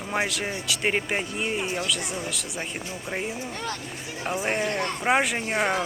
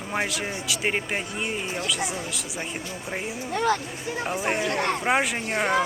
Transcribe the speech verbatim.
Майже чотири-п'ять днів і я вже залишу Західну Україну, але враження